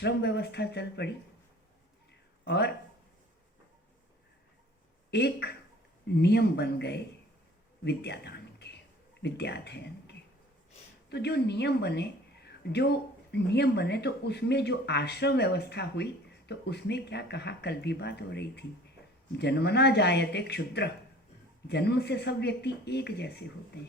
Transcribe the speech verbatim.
श्रम व्यवस्था चल पड़ी और एक नियम बन गए विद्यादान के, विद्याध्ययन के। तो जो नियम बने जो नियम बने तो उसमें जो आश्रम व्यवस्था हुई तो उसमें क्या कहा, कल भी बात हो रही थी, जन्मना जायते क्षुद्र, जन्म से सब व्यक्ति एक जैसे होते हैं,